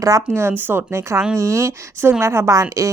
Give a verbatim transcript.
รับเงินสดในครั้งนี้ซึ่งรัฐบาลเอง